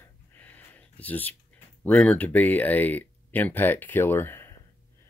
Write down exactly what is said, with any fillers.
This is rumored to be a impact killer.